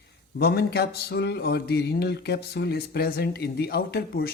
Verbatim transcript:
Bowman capsule or the renal capsule is present in the outer portion